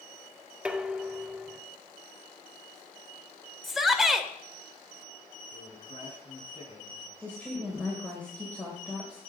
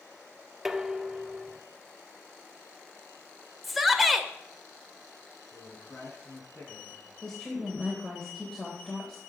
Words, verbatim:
Stop it! This treatment likewise keeps off drops